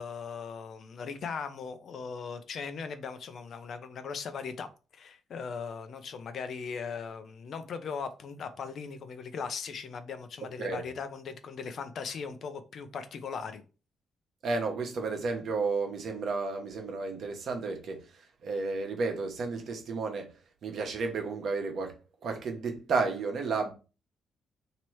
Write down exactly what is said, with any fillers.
eh, ricamo, eh, cioè noi ne abbiamo insomma una, una- una grossa varietà. Eh, non so, magari eh, non proprio a, pun- a pallini come quelli classici, ma abbiamo insomma Ok. delle varietà con, de- con delle fantasie un poco più particolari. Eh no, questo per esempio mi sembra, mi sembra interessante perché, eh, ripeto, essendo il testimone, mi piacerebbe comunque avere qual- qualche dettaglio nell'abito